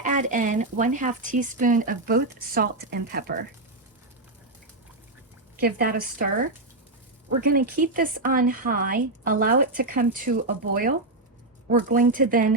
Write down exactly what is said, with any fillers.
Add in one half teaspoon of both salt and pepper. Give that a stir. We're going to keep this on high, allow it to come to a boil. We're going to then